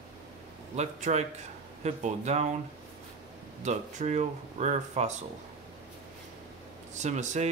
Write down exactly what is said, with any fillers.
Electric, Hippodon, Duck Trio, Rare Fossil, Simisade.